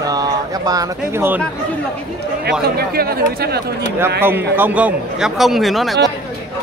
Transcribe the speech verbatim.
uh, ép ba nó kỹ hơn. Ép không ép kia các thứ chắc là thôi nhìn Ép không không không Ép không thì nó lại có